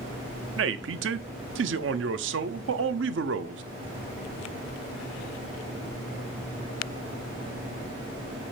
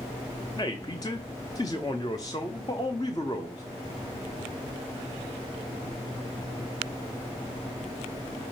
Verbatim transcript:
Hey, Peter, 'tis it on your soul, but on River Road.